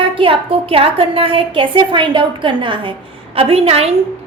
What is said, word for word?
कि आपको क्या करना है, कैसे फाइंड आउट करना है। अभी नाइन